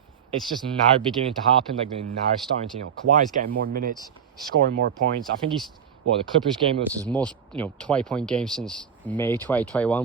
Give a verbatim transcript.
it's just now beginning to happen. Like, they're now starting to, you know, Kawhi's getting more minutes, scoring more points. I think he's, well, the Clippers game was his most, you know, twenty-point game since May twenty twenty-one.